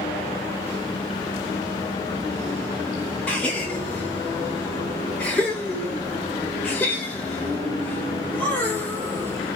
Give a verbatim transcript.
(no speech)